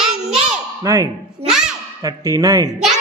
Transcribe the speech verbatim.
nine. Thirty-nine.